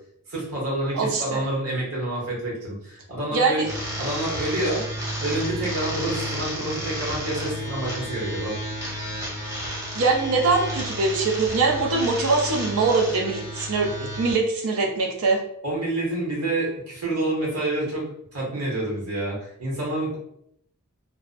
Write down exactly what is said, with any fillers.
Sırf pazarları kesip işte. Adamların emeklerini mahvetmek için. Adamlar, yani... öyle, adamlar ölüyor. Ölünce tekrardan burasından kurulup tekrardan kesmesinden başkası görüyor. Yani neden peki böyle bir şey yapıyordun? Yani burada motivasyon ne olabilir milleti sinir, milleti sinir etmekte? O milletin bize küfür dolu mesajları çok tatmin ediyordu bizi ya. İnsanların